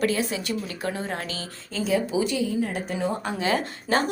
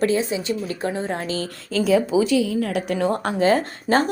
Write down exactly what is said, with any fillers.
அப்படியே செஞ்சு முடிக்கணும் ராணி, இங்கே பூஜையை நடத்தணும். அங்கே நாங்கள்